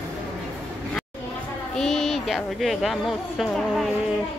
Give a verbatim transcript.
Y ya llegamos hoy.